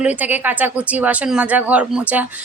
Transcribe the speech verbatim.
থাকে কাচাকুচি, বাসন মাজা, ঘর মোছা,